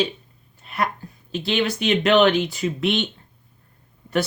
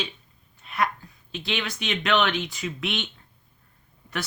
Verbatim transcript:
it, ha it gave us the ability to beat the